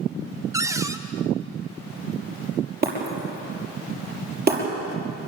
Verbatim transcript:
(no speech)